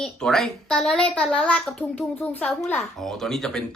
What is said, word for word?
ตัวไหนตะละเล่ตะละละกับทุงทุงทุงซาฮูล่ะอ๋อตัวนี้จะเป็น